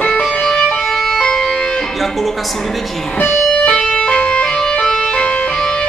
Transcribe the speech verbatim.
e a colocação do dedinho.